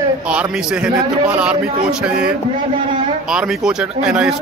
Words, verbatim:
army से है, Netrapal army coach है, ये army coach and N I